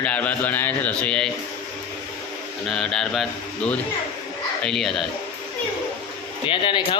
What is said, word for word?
દાળ ભાત બનાવ્યા છે રસોઈયાએ અને દાળ ભાત દૂધ ખાઈ લીધા હતા ત્યાં ત્યાં નહીં ખાવ